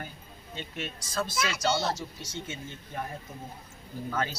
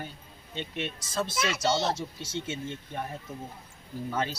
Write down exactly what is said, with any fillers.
एक सबसे ज़्यादा जो किसी के लिए किया है तो वो नारी